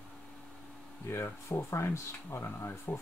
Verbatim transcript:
Yeah, four frames. I don't know. Four